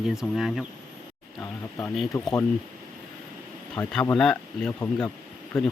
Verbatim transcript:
ยืนส่งงานครับเอาละครับตอนนี้ทุกคนถอยทับหมดแล้วเหลือผมกับเพื่อน